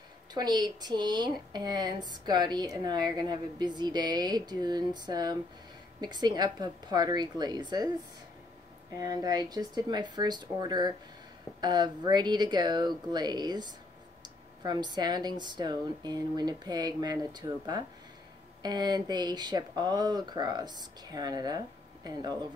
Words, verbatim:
twenty eighteen, and Scotty and I are going to have a busy day doing some mixing up of pottery glazes. And I just did my first order of ready-to-go glaze from Sanding Stone in Winnipeg, Manitoba. And they ship all across Canada and all over